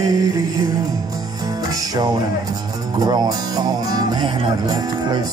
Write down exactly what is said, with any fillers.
To you, showing and growing. Oh man, I'd love to play